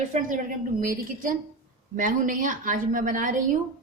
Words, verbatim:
Friends welcome to मेरी kitchen. मैं हूं नेहा। आज मैं बना रही हूं